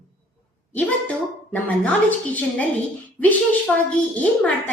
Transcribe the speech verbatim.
ಇವತ್ತು ನಮ್ಮ knowledge kitchen ನಲ್ಲಿ ವಿಶೇಷವಾಗಿ ಏನ್ ಮಾಡ್ತಾ